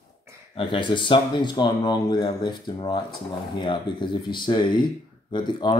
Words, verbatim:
Okay, so something's gone wrong with our left and rights along here, because if you see, we've got the orange